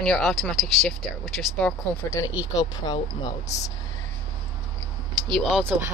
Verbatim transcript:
and your automatic shifter with your Sport Comfort and Eco Pro modes. You also